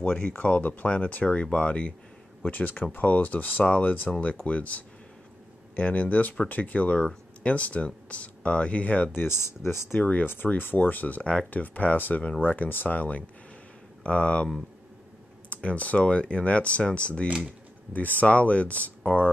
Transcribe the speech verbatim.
what he called a planetary body, which is composed of solids and liquids. And in this particular instance, uh, he had this this theory of three forces: active, passive, and reconciling. Um, and so, in that sense, the the solids are